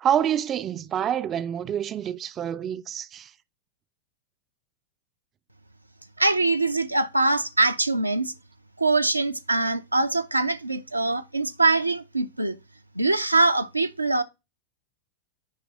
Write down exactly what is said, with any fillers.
How do you stay inspired when motivation dips for weeks? I revisit a past achievements, quotients, and also connect with uh, inspiring people. Do you have a people of